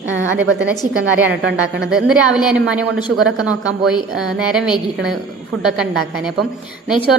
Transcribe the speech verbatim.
അതേപോലെ തന്നെ ചിക്കൻ കറിയാണ് കേട്ടോ ഉണ്ടാക്കുന്നത്. ഇന്ന് രാവിലെ ഞാൻ ഉമ്മാനെ കൊണ്ട് ഷുഗറൊക്കെ നോക്കാൻ പോയി, നേരം വൈകിക്കണ് ഫുഡൊക്കെ ഉണ്ടാക്കാൻ. അപ്പം നെയ്ച്ചോറ്